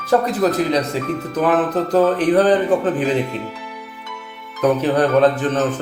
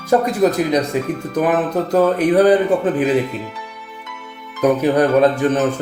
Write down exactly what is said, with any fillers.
সব কিছু করছি রিল্যাক্সে, কিন্তু তোমার মতো তো এইভাবে আমি কখনো ভেবে দেখিনি। তোমাকে এভাবে বলার জন্য